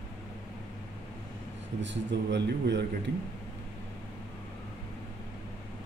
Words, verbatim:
So this is the value we are getting.